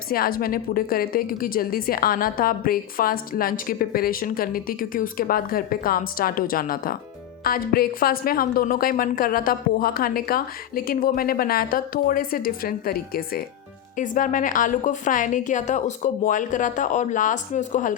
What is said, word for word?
से आज मैंने पूरे करे थे क्योंकि जल्दी से आना था, ब्रेकफास्ट लंच की प्रिपरेशन करनी थी क्योंकि उसके बाद घर पे काम स्टार्ट हो जाना था। आज ब्रेकफास्ट में हम दोनों का ही मन कर रहा था पोहा खाने का, लेकिन वो मैंने बनाया था थोड़े से डिफरेंट तरीके से। इस बार मैंने आलू को फ्राई नहीं किया था, उसको बॉयल करा था और लास्ट में उसको हल्का